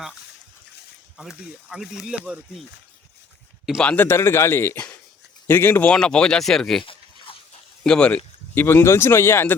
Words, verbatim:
அங்கிட்டு அங்கிட்டு இல்லை பாரு தீ. இப்போ அந்த தரடு காலி. இதுக்கு எங்கிட்டு போகணும்னா புகை ஜாஸ்தியாக இருக்குது. இங்கே பாரு இப்போ இங்கே வந்துச்சுன்னு வையன். அந்த